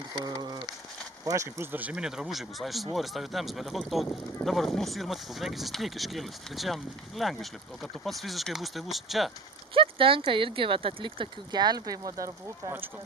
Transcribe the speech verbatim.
paaiškinti, plus dar žeminiai drabužiai bus, aišku, svoris tau įtems, bet kokį tau dabar mūsų ir matyti, nekis jis tiek iškėlis, tai čia jam lengva išlipti, o kad tu pats fiziškai bus, tai bus čia. Kiek tenka irgi vat, atlikti tokių gelbėjimo darbų? Per...